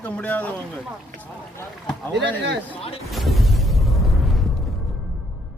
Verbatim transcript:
முடியாதவங்க